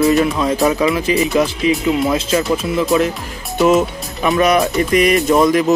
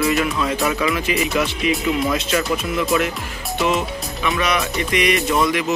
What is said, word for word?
প্রয়োজন হয়, তার কারণ হচ্ছে এই গাছটি একটু ময়েশ্চার পছন্দ করে। তো আমরা এতে জল দেব